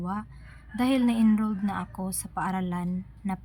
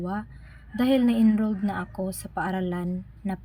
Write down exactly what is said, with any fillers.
Dahil na-enrolled na ako sa paaralan na